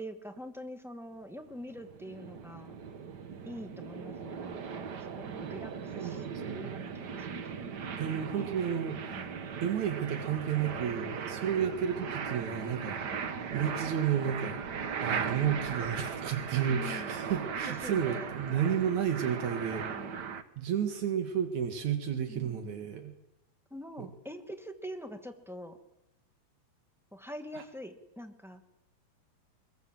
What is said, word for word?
ていうか、本当にそのよく見るっていうのがいいと思いますよ。なんかすごくリラックスしするような気がします。いやもう本当にあの、上手い下手関係なく、それをやってる時っていうのは、なんか、日常のなんか、ああ、もう気がないとかっていう、そういうのが何もない状態で、純粋に風景に集中できるので、この鉛筆っていうのがちょっとこう入りやすい。なんか